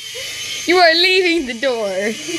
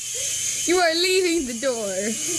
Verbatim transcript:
You are leaving the door.